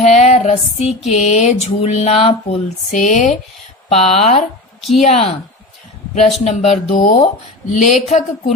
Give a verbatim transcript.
है रस्सी के झूलना पुल से पार किया। प्रश्न नंबर दो, लेखक